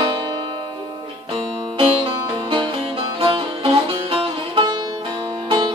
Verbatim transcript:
(no speech)